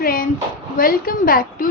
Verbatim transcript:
friends, welcome back to